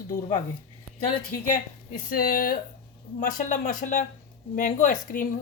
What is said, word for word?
दूर भागे। चलो ठीक है, इस माशाल्लाह माशाल्लाह मैंगो आइसक्रीम